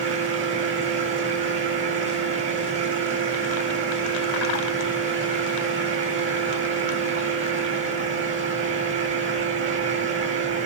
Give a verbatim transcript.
(no speech)